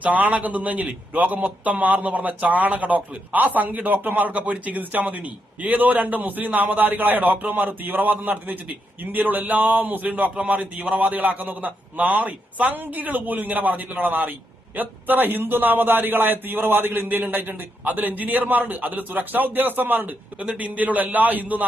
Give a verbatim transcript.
ചാണകം തിന്നഞ്ഞില് രോഗം മൊത്തം മാറുന്നു പറഞ്ഞ ചാണക ഡോക്ടർ. ആ സംഖ്യ ഡോക്ടർമാരൊക്കെ പോയി ചികിത്സിച്ചാൽ മതി. നീ ഏതോ രണ്ട് മുസ്ലിം നാമധാരികളായ ഡോക്ടർമാർ തീവ്രവാദം നടത്തി വെച്ചിട്ട് ഇന്ത്യയിലുള്ള എല്ലാ മുസ്ലിം ഡോക്ടർമാരെയും തീവ്രവാദികളാക്കാൻ നോക്കുന്ന നാറി. സംഖ്യകൾ പോലും ഇങ്ങനെ പറഞ്ഞിട്ടില്ലടാ നാറി. എത്ര ഹിന്ദു നാമധാരികളായ തീവ്രവാദികൾ ഇന്ത്യയിൽ ഉണ്ടായിട്ടുണ്ട്. അതിൽ എഞ്ചിനീയർമാരുണ്ട്, അതിൽ സുരക്ഷാ ഉദ്യോഗസ്ഥന്മാരുണ്ട്. എന്നിട്ട് ഇന്ത്യയിലുള്ള എല്ലാ ഹിന്ദു